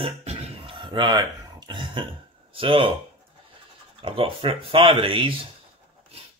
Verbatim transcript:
Right. So, I've got five of these.